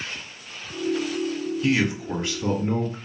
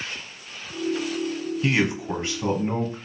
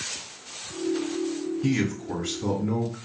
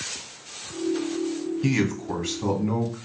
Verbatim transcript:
He, of course, felt no